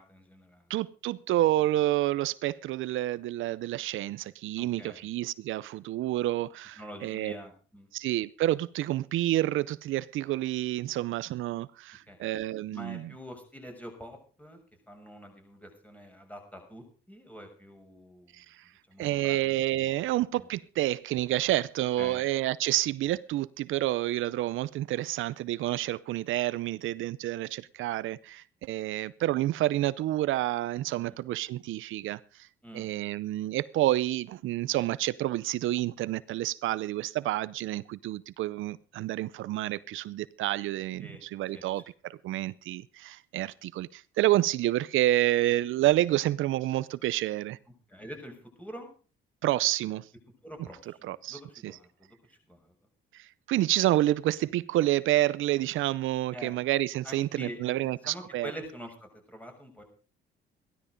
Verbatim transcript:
in generale. Tu tutto lo lo spettro del della della scienza, chimica, Okay. fisica, futuro, ehm Tecnologia, mh. sì, però tutti con peer, tutti gli articoli insomma sono, Okay. Ma è ehm più stile Geopop, che fanno una divulgazione adatta a tutti, o è più diciamo morale? Ehm, è un po' più tecnica, certo Okay. è accessibile a tutti, però io la trovo molto interessante, devi conoscere alcuni termini, te devi iniziare a cercare, ehm, però l'infarinatura insomma è proprio scientifica. Mh. Ehm, e poi, mhmm, insomma c'è proprio il sito internet alle spalle di questa pagina in cui tu ti puoi, mhmm, andare a informare più sul dettaglio de Sì, sui vari sì, sì. topic, argomenti e articoli. Te la consiglio perché la leggo sempre mo con molto piacere. Okay, hai detto il futuro? Prossimo, Il futuro un futuro prossimo. Dove prossimo, si sì, sì. guarda? Dove si guarda? Quindi ci sono quelle queste piccole perle, diciamo, che Eh, magari senza ah internet sì, non le avrei neanche diciamo che quelle scoperte. sono state trovate un po'